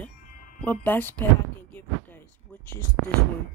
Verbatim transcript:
what best pet I can give you guys, which is this one.